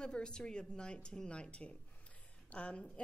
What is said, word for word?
Anniversary of nineteen nineteen. Um,